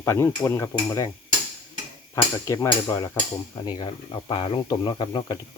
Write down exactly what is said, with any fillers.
ปั่นนิ่งปนครับผมมาแรงผักก็เก็บมาเรียบร้อยแล้วครับผมอันนี้ก็เอาปลาลงต้มเนาะครับเนาะกับ